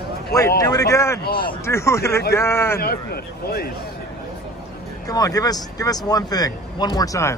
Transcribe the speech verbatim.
Wait, oh, do it again. Oh, oh. Do it again. Open it, please. Come on, give us give us one thing. One more time.